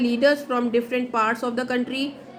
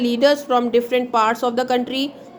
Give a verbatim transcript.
leaders from different parts of the country.